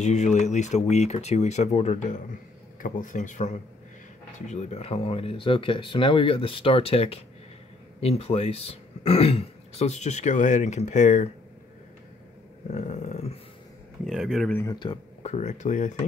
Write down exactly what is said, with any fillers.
Usually at least a week or two weeks. I've ordered um, a couple of things from him. It's usually about how long it is. Okay, so now we've got the StarTech in place. So let's just go ahead and compare. Um, yeah, I've got everything hooked up correctly, I think.